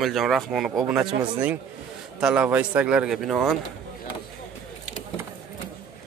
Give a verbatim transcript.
Komiljon Rahmonov obunachimizning talab va istaklariga binoan